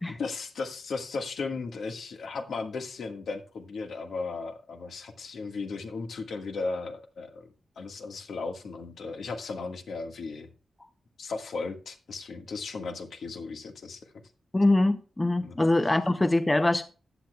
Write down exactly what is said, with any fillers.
Das, das, das, das stimmt. Ich habe mal ein bisschen Band probiert, aber, aber es hat sich irgendwie durch den Umzug dann wieder äh, alles, alles verlaufen und äh, ich habe es dann auch nicht mehr irgendwie verfolgt. Deswegen, das ist schon ganz okay, so wie es jetzt ist. Ja. Mhm, mhm. Also einfach für sich selber